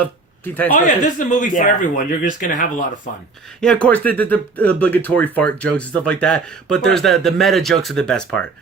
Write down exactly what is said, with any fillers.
Teen Titans oh, yeah, this is a movie yeah. for everyone. You're just going to have a lot of fun. Yeah, of course, the, the, the obligatory fart jokes and stuff like that. But, but there's the, the meta jokes are the best part.